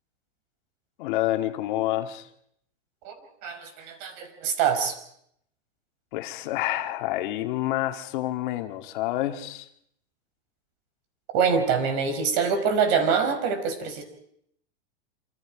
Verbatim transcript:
Hola Dani, ¿cómo vas? Hola Carlos, buena tarde, ¿cómo estás? Pues ah, ahí más o menos, ¿sabes? Cuéntame, me dijiste algo por la llamada, pero pues precisamente.